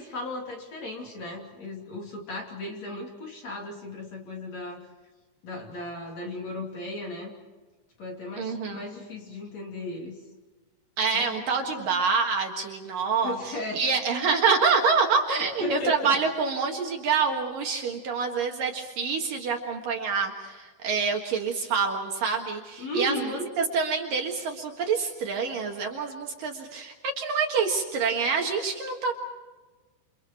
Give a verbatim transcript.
falam até diferente, né? Eles, o sotaque deles é muito puxado, assim, pra essa coisa da, da, da, da língua europeia, né? Tipo, é até mais, Uhum. mais difícil de entender eles. É, um tal de bate, nossa. Pois E é. é- eu trabalho com um monte de gaúcho, então às vezes é difícil de acompanhar é, o que eles falam, sabe? E as Uhum. músicas também deles são super estranhas. É umas músicas. É que não é que é estranha, é a gente que não tá